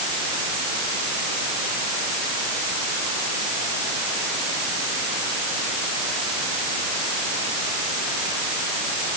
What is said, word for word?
(no speech)